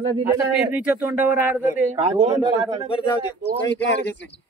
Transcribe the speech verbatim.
पेरणीच्या तोंडावर अर्ध ते